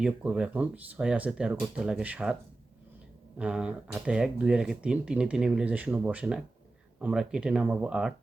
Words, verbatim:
বিয়োগ করবো এখন। ছয় আছে তেরো করতে লাগে সাত, হাতে এক, দুই আর একে তিন, তিনে তিনে ইউটিলাইজেশনও বসে না, আমরা কেটে নামাবো আট।